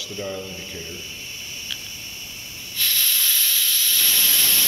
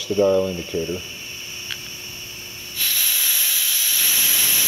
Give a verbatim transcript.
The dial indicator.